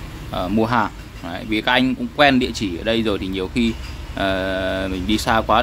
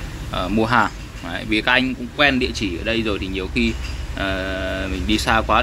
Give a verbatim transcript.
uh, mua hàng. Đấy, vì các anh cũng quen địa chỉ ở đây rồi thì nhiều khi uh, mình đi xa quá